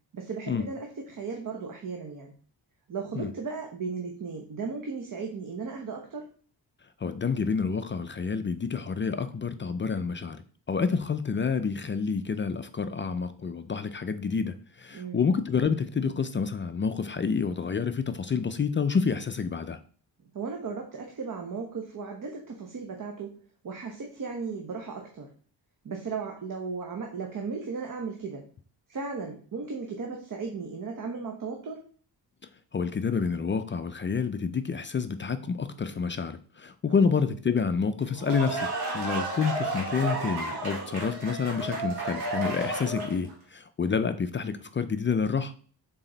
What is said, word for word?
بس باحب إن إمم. أنا أكتب خيال برضه أحيانًا يعني. لو إمم. خلطت بقى بين الاتنين، ده ممكن يساعدني إن أنا أهدى أكتر؟ هو الدمج بين الواقع والخيال بيديكي حرية أكبر تعبري عن مشاعرك. أوقات الخلط ده بيخلي كده الأفكار أعمق ويوضح لك حاجات جديدة. إمم. وممكن تجربي تكتبي قصة مثلا عن موقف حقيقي وتغيري فيه تفاصيل بسيطة وشوفي إحساسك بعدها. هو أنا جرّبت أكتب عن موقف وعدّلت التفاصيل بتاعته وحسيت يعني براحة أكتر، بس لو ع لو عم لو كمّلت إن أنا أعمل كده، فعلًا ممكن الكتابة تساعدني إن أنا أتعامل مع التوتر؟ هو الكتابة بين الواقع والخيال بتديكي إحساس بتحكم أكتر في مشاعرك. وكل مرة تكتبي عن موقف اسألي نفسك لو كنت في مكان تاني أو اتصرفت مثلا بشكل مختلف كان يبقى إحساسك إيه. وده بقى بيفتح لك أفكار جديدة للراحة.